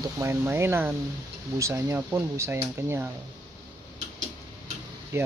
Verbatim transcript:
untuk main-mainan. Busanya pun busa yang kenyal.